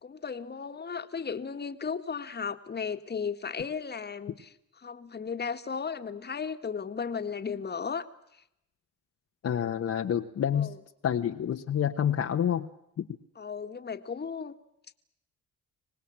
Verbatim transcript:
Cũng tùy môn á, ví dụ như nghiên cứu khoa học này thì phải làm, không, hình như đa số là mình thấy tự luận bên mình là đề mở á. À, là được đem Ừ. tài liệu ra tham khảo đúng không? Ừ, nhưng mà cũng